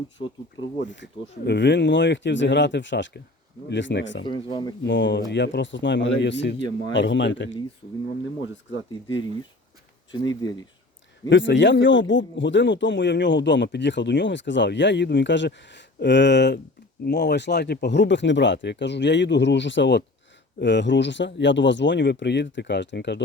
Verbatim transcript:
Що тут проводити? То, що він... він мною хотів зіграти в шашки. Ну, лісник сам. Він з вами ну, я просто знаю, в мене є всі є аргументи. Лісу. Він вам не може сказати, йди ріж, чи не йди ріж. Дивіться, я в нього був, годину тому я в нього вдома під'їхав до нього і сказав, я їду, він каже, е, мова йшла, типу, грубих не брати. Я кажу, я їду, гружуся, от, е, гружуся, я до вас дзвоню, ви приїдете, кажете. Він каже,